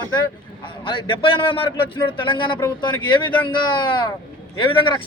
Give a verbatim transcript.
అంటే డెబ్బై ఎనభై మార్కులు వచ్చినప్పుడు తెలంగాణ ప్రభుత్వానికి ఏ విధంగా ఏ విధంగా రక్షణ